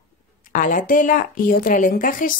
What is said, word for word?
a la tela y otra al encaje